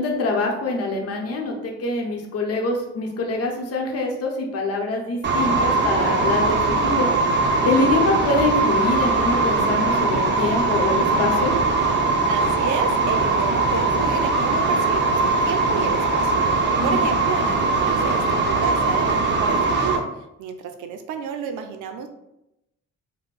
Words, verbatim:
De trabajo en Alemania noté que mis colegos, mis colegas usan gestos y palabras distintas para hablar del futuro. ¿El idioma puede influir en cómo pensamos sobre el tiempo o el espacio? Así es, el idioma puede influir en cómo percibimos el tiempo y el espacio. Por ejemplo, en alemán se destinota hacia adelante para el futuro, mientras que en español lo imaginamos